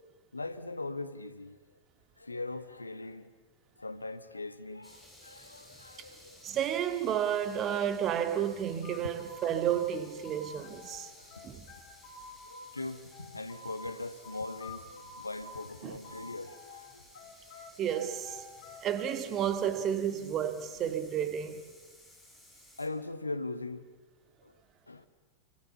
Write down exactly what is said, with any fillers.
Life isn't always easy. Fear of failing sometimes scares me. Same, but I try to think even failure teach lessons. True, and you forget the small wins while focusing on failure. Yes, every small success is worth celebrating. I also fear losing